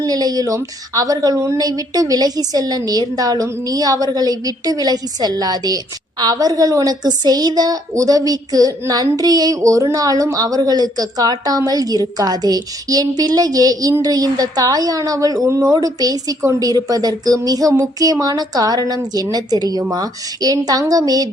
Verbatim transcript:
நிலையிலும் அவர்கள் உன்னை விட்டு விலகி செல்ல நேர்ந்தாலும் நீ அவர்களை விட்டு விலகி செல்லாதே. அவர்கள் உனக்கு செய்த உதவிக்கு நன்றியை ஒரு நாளும் அவர்களுக்கு காட்டாமல் இருக்காதே. என் பிள்ளையே, இன்று இந்த தாயானவள் உன்னோடு பேசி கொண்டிருப்பதற்கு மிக முக்கியமான காரணம் என்ன தெரியுமா? என் தங்கமே,